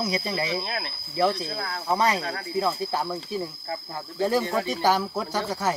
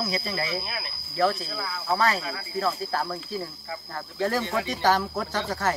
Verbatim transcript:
ต้องเฮ็ดจังไดเดี๋ยวสิเอามาให้พี่น้องติดตามเบิ่งอีกทีนึงนะครับอย่าลืมกดติดตามกด ซับสไครบ์